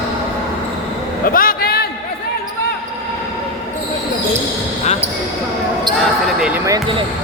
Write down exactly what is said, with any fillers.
Baba, Ken! Kasel, baba! Ha? Ah, sila din. Lima yan sila.